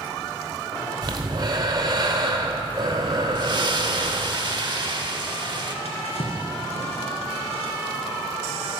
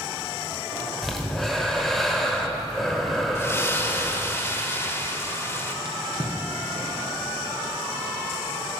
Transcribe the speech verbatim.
(no speech)